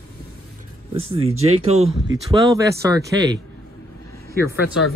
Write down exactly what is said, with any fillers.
This is the Jayco, the twelve S R K. Here, Fretz R V.